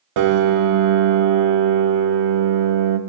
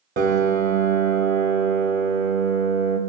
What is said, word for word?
(no speech)